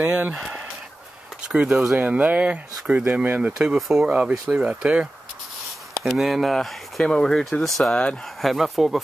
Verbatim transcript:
in, screwed those in there, screwed them in the two before, obviously right there, and then uh, came over here to the side, had my four by